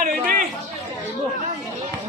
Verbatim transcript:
Ano hindi?